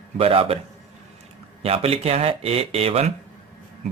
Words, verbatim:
बराबर, यहाँ पे लिखे हैं ए ए वन